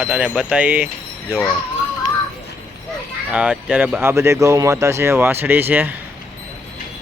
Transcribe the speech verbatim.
માતાને બતાવી જો આ અત્યારે આ બધી ગૌ માતા છે, વાસળી છે